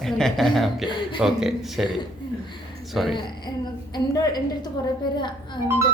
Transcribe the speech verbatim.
Okay okay ശരി sorry. എൻ്റെ എൻ്റെ അടുത്ത് കുറേ പേര്